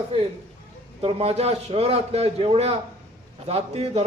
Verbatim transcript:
असेल तर माझ्या शहरातल्या जेवढ्या जाती